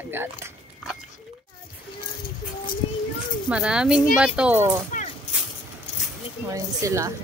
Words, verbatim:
Agad. Maraming bato. Ngayon sila.